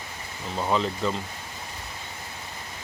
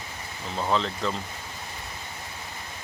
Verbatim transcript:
माहौल एकदम